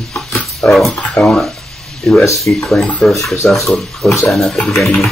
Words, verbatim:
Oh, I want to do S V clean first because that's what puts N at the beginning.